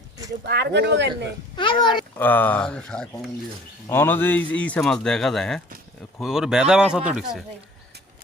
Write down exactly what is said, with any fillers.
অনদে ইসে মাছ দেখা যায়, হ্যাঁ ওর ভেদা মাছ তো ঢুকছে।